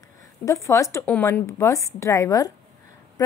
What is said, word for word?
The first woman bus driver